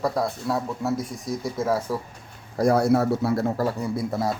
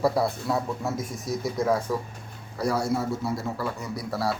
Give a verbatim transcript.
Pataas, inabot ng disisiete piraso. Kaya inabot ng ganun kalaki yung binta natin.